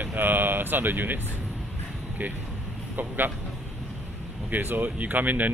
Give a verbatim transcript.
uh, some of the units. Okay, got hook up. Okay, so you come in then